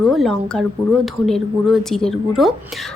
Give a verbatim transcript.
গুঁড়ো, লঙ্কার গুঁড়ো, ধনের গুঁড়ো, জিরের গুঁড়ো